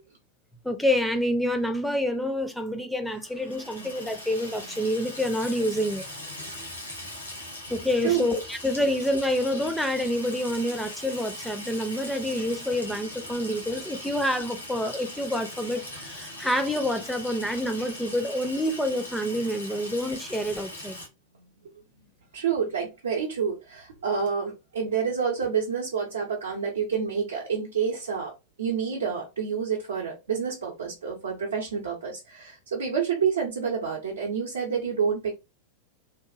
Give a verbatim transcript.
Okay, and in your number, you know, somebody can actually do something with that payment option even if you're not using it. Okay, True. so that is the reason why you know don't add anybody on your actual WhatsApp. The number that you use for your bank account details, if you have for if you God forbid have your WhatsApp on that number, keep it only for your family members. Don't share it outside. True, like very true. Um, and there is also a business WhatsApp account that you can make uh, in case uh, you need uh, to use it for a business purpose, uh, for professional purpose. So people should be sensible about it. And you said that you don't pick